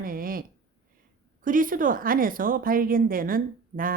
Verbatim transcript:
그리스도 안에서 발견되는 나